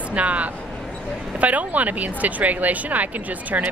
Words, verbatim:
knob. If I don't want to be in stitch regulation, I can just turn it